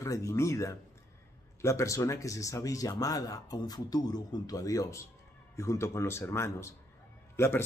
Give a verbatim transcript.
redimida, la persona que se sabe llamada a un futuro junto a Dios y junto con los hermanos, la persona